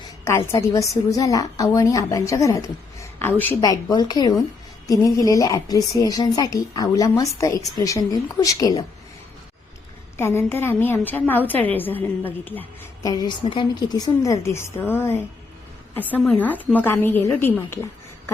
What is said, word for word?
कालचा दिवस सुरू झाला आऊ आणि आबांच्या घरातून. आऊशी बॅट बॉल खेळून तिने केलेल्या ॲप्रिसिएशनसाठी आऊला मस्त एक्सप्रेशन देऊन खुश केलं. त्यानंतर आम्ही आमच्या माऊचा ड्रेस घालून बघितला. त्या ड्रेसमध्ये आम्ही किती सुंदर दिसतोय असं म्हणत मग आम्ही गेलो डीमार्टला.